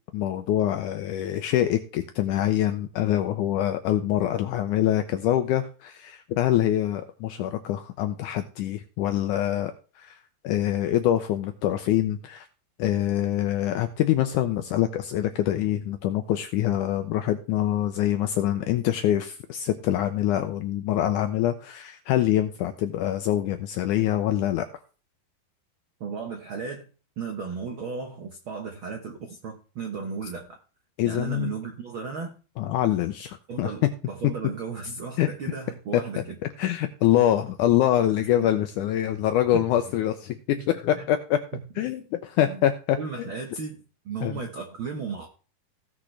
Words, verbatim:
موضوع آه، شائك اجتماعيا، ألا وهو المرأة العاملة كزوجة. فهل هي مشاركة أم تحدي، ولا آه، إضافة من الطرفين؟ آه، هبتدي مثلا أسألك أسئلة كده، إيه نتناقش فيها براحتنا. زي مثلا أنت شايف الست العاملة أو المرأة العاملة، هل ينفع تبقى زوجة مثالية ولا لأ؟ في بعض الحالات نقدر نقول اه، وفي بعض الحالات الأخرى نقدر نقول لا. يعني إذا أنا من وجهة نظر أنا أعلل. بفضل بفضل أتجوز واحدة كده وواحدة كده. الله الله على الإجابة المثالية من الرجل المصري الأصيل. حلم حياتي إن هما يتأقلموا مع بعض.